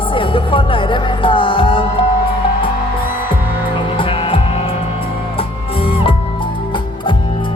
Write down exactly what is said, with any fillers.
เสียงทุกคนหน่อยได้ไหมครับ